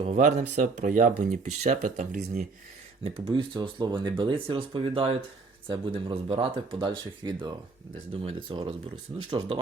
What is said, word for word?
Повернемося про яблуні підщепи, там різні, не побоюсь цього слова, небелиці розповідають. Це будемо розбирати в подальших відео. Десь, думаю, до цього розберуся. Ну що ж, давай.